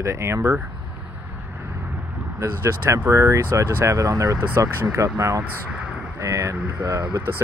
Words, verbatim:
The amber. This is just temporary, so I just have it on there with the suction cup mounts and uh, with the